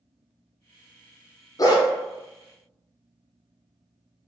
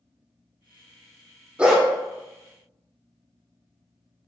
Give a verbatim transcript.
(no speech)